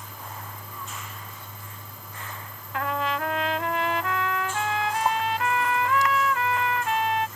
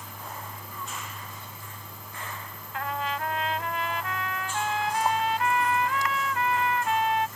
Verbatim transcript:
(no speech)